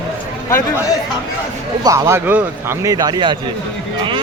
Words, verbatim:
ও বাবা গো, সামনেই দাঁড়িয়ে আছে।